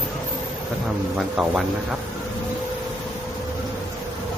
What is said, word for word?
ก็ทำวันต่อวันนะครับ